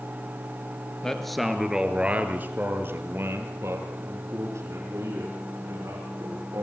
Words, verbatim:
That sounded all right as far as it went, but unfortunately it did not go far.